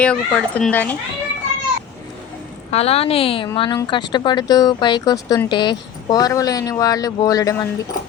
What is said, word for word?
ఉపయోగపడుతుందని. అలానే మనం కష్టపడుతూ పైకి వస్తుంటే ఓర్వలేని వాళ్ళు బోలెడు మంది.